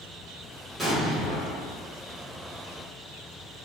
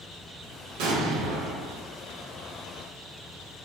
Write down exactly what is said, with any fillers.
(no speech)